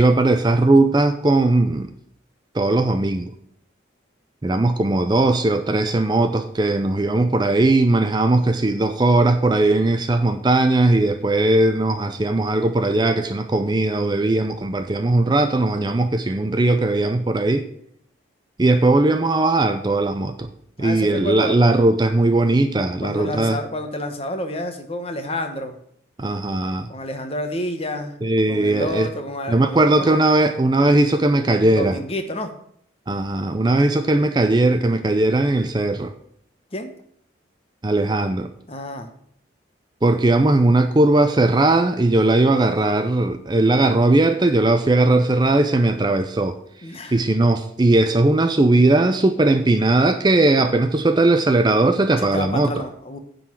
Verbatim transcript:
Iba para esas rutas con todos los domingos. Éramos como doce o trece motos que nos íbamos por ahí, manejábamos que si dos horas por ahí en esas montañas y después nos hacíamos algo por allá, que si una comida o bebíamos, compartíamos un rato, nos bañábamos que si en un río que veíamos por ahí y después volvíamos a bajar todas las motos. Ah, Y sí, el- la, recuerdo la ruta es muy bonita, la cuando te lanzaba, ruta, cuando te lanzabas los viajes así con Alejandro, con ajá. Alejandro Ardilla, Sí, con el otro, eh, con, yo me Ale- acuerdo que con, una vez, una vez hizo que me con cayera. Dominguito, ¿no? Ajá, una vez hizo que él me cayera, que me cayera en el cerro, ¿Quién? Alejandro, Ah, porque íbamos en una curva cerrada y yo la iba a agarrar, él la agarró abierta y yo la fui a agarrar cerrada y se me atravesó. Y si no, y eso es una subida súper empinada que apenas tú sueltas el acelerador se te se te apaga la va para atrás. moto.